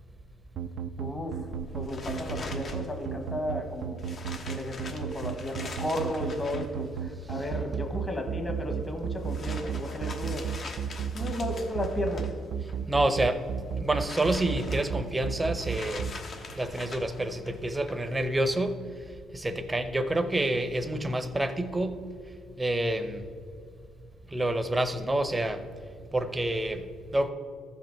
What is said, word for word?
Uf, pues me encantan las piernas, o sea, me encanta como el ejercicio por la pierna, corro y todo esto. A ver, yo con gelatina, pero si tengo mucha confianza, voy a tener miedo. No es malo con las piernas. No, o sea, bueno, solo si tienes confianza se, las tienes duras, pero si te empiezas a poner nervioso, se te caen. Yo creo que es mucho más práctico eh, lo de los brazos, ¿no? O sea, porque... No,